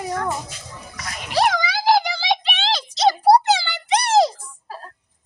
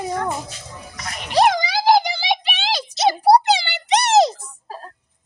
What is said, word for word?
Ew.